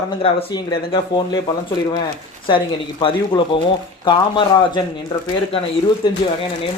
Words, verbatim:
வரணுங்கிற அவசியம் கிடையாதுங்க, ஃபோன்லேயே பலன் சொல்லிடுவேன். சரிங்க, இன்னைக்கு பதிவுக்குள்ளே போவோம். காமராஜன் என்ற பேருக்கான இருபத்தஞ்சு வகையான நேம்